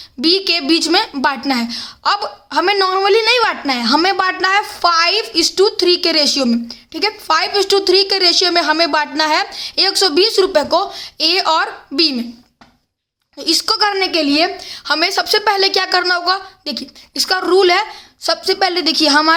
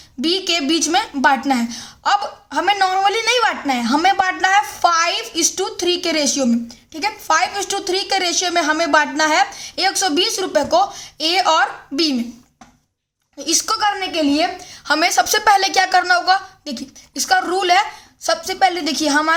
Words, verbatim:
B के बीच में बांटना है। अब हमें नॉर्मली नहीं बांटना है, हमें बांटना है फाइव इस टू थ्री के रेशियो में, ठीक है। फाइव इस टू थ्री के रेशियो में हमें बांटना है एक सौ बीस रुपये को ए और बी में। इसको करने के लिए हमें सबसे पहले क्या करना होगा, देखिए इसका रूल है। सबसे पहले देखिए हमारे